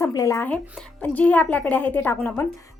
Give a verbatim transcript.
संपलेला आहे, पण जे आपल्याकडे आहे ते टाकून आपण